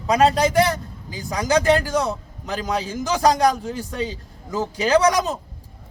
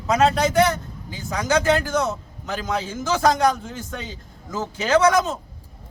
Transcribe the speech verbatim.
పన్నట్టయితే నీ సంగతి ఏంటిదో మరి మా హిందూ సంఘాలు చూపిస్తాయి. నువ్వు కేవలము